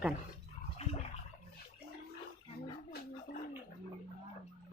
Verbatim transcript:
กัน